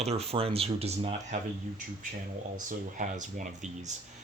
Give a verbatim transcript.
other friends who does not have a YouTube channel also has one of these.